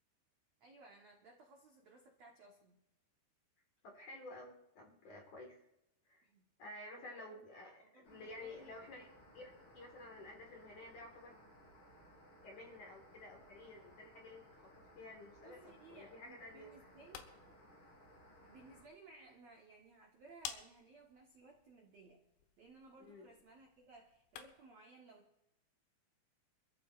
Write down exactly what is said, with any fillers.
ايوه، انا ده تخصص الدراسه بتاعتي اصلا. طب حلو قوي، طب آه، كويس. آه يعني مثلا لو آه يعني لو احنا جينا نحكي مثلا عن الاهداف المهنيه، ده يعتبر كمهنه او كده او كارير، ده الحاجه اللي انت تخطط فيها بصي، لمستقبل، ولا هي في حاجه تانية؟ بالنسبه لي بالنسبه لي مع... مع يعني هعتبرها مهنيه وفي نفس الوقت ماديه، لان انا برضو امم. رسمه لها كده ربح معين لو